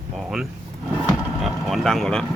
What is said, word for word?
หอนหอนดังหมดแล้ว